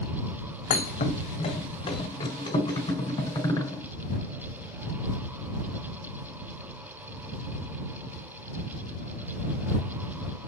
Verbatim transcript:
(no speech)